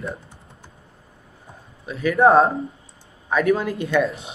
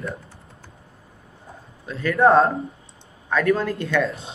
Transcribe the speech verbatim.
তো header ID মানে কি হ্যাশ